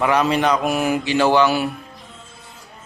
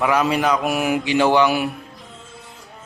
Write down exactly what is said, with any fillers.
Marami na akong ginawang